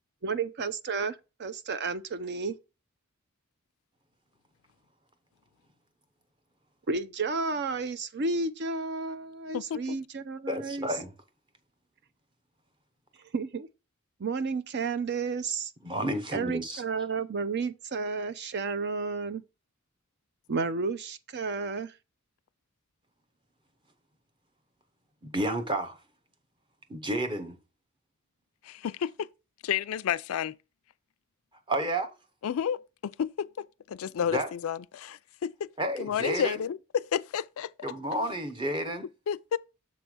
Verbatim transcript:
Morning, Pastor, Pastor Anthony. Rejoice, rejoice, That's rejoice. fine. Morning, Candace, Morning, Candice. Erica, Maritza, Sharon, Marushka, Bianca, Jaden. Jaden is my son. Oh, yeah? hmm I just noticed That. he's on. Good Hey, morning, Jaden. Jaden. Good morning, Jaden.